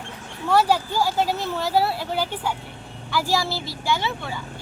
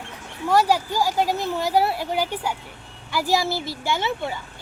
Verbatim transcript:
মই জাতীয় একাডেমি মোৰাদাৰৰ এগৰাকী ছাত্ৰী। আজি আমি বিদ্যালয়ৰ পৰা